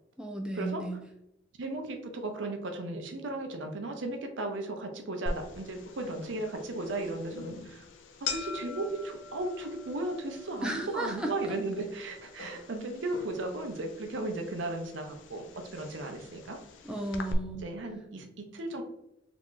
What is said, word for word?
어 네 그래서 네네. 제목부터가 그러니까 저는 심드렁했죠. 남편은 "어 재밌겠다. 우리 저거 같이 보자. 나 인제 혹은 런칭이를 같이 보자." 이러는데 저는 "아 대체 제목이 저 아우 저게 뭐야. 됐어. 알았어. 안 봐." 이랬는데 남편이 계속 보자고 인제 그렇게 하고 인제 그날은 지나갔고 어차피 런칭을 안 했으니까. 어. 이제 한 이스 이틀 정